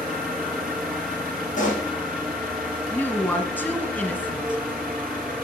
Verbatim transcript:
You are too innocent.